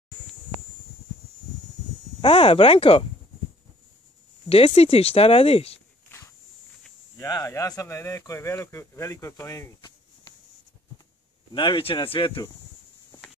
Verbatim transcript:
Ah, Branko. Gdje si ti? Šta radiš? Ja, ja sam na nekoj velikoj, velikoj planini. Najveće na svijetu.